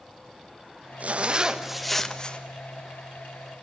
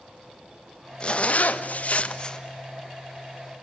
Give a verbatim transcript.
(no speech)